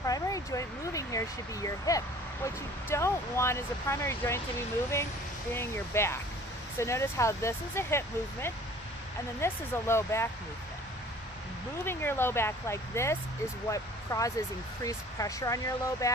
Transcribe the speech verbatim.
primary joint moving here should be your hip. What you don't want is the primary joint to be moving being your back. So notice how this is a hip movement, and then this is a low back movement. Moving your low back like this is what causes increased pressure on your low back.